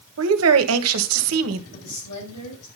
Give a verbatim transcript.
Were you very anxious to see me? The Slenders?